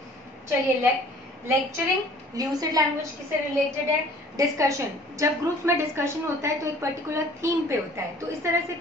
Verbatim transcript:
चलिए lecturing lucid language किससे related है? डिस्कशन। जब ग्रुप में डिस्कशन होता है तो एक पर्टिकुलर थीम पे होता है, तो इस तरह से